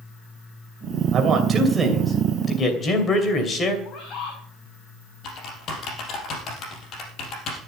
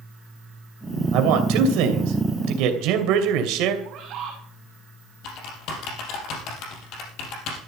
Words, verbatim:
I want two things: to get Jim Bridger his share